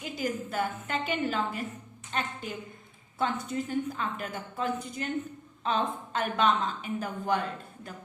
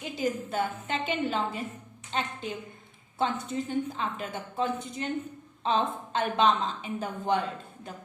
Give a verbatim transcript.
It is the second longest active constitution after the Constitution of Alabama in the world. The